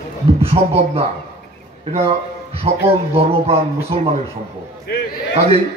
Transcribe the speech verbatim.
সম্পদ না, এটা সকল ধর্মপ্রাণ মুসলমানের সম্পদ। কাজেই